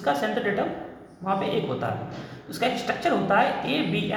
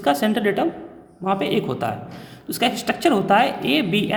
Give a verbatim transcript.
इसका centre datum वहाँ पे एक होता है। तो इसका एक स्ट्रक्चर होता है ए बी